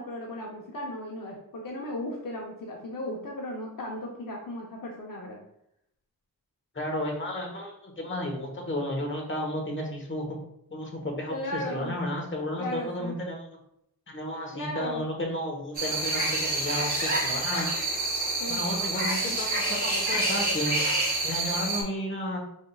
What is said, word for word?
problema con la música, no, y no es porque no me guste la música, sí me gusta, pero no tanto quizás como esta persona, ¿verdad? Claro, es más, es más un tema de gusto que bueno, yo creo que cada uno tiene así su, como sus propias obsesiones, Claro, ¿verdad? Seguro claro, nosotros también sí. tenemos, tenemos así cada uno Claro, lo que nos gusta y lo que nos, entre comillas, obsesiona, ¿verdad? Pero bueno, sí. igualmente son, son gustos de cada quien. Mira, yo ahora me voy a ir a